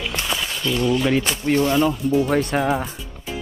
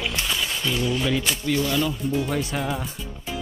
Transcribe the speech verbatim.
So ganito po yung ano, buhay sa